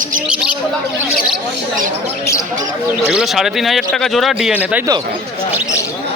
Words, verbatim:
এগুলো সাড়ে তিন হাজার টাকা জোড়া ডিএনএ, তাই তো?